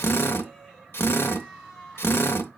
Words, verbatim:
(no speech)